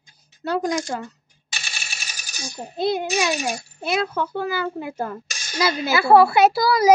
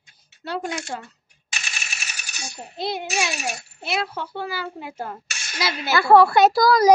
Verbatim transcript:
Não, Cunetão. Okay. E, ne, ne. E, hoxla nam Cunetão. Ne, Cunetão.